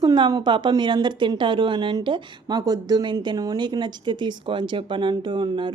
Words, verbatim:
తీసుకుందాము పాప, మీరందరూ తింటారు అని అంటే మాకొద్దు, మేము తినము, నీకు నచ్చితే తీసుకో అని చెప్పని అంటూ ఉన్నారు.